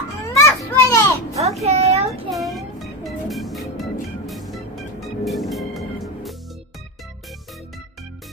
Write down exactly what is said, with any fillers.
Mess with it. Okay, okay. okay.